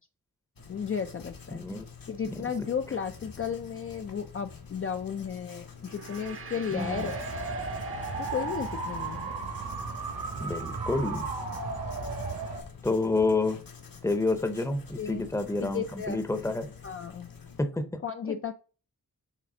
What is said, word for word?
मुझे ऐसा लगता है कि जितना जो क्लासिकल में वो अप डाउन है, जितने उसके लेयर है, वो कोई म्यूजिक में नहीं है। बिल्कुल। तो देवी और सज्जनों, इसी के साथ ये राउंड कंप्लीट होता है। हाँ। कौन जीता?